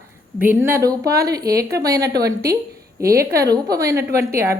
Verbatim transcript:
భిన్న రూపాలు ఏకమైనటువంటి ఏకరూపమైనటువంటి